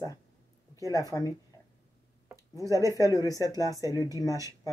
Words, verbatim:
ça. Ok, la famille? Vous allez faire le recette là, c'est le dimanche.